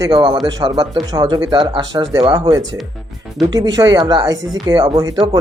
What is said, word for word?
থেকেও আমাদের সর্বাত্মক সহযোগিতার আশ্বাস দেওয়া হয়েছে। দুটি বিষয়ে আমরা আইসিসিকে অবহিত